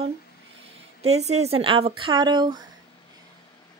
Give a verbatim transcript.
This is an avocado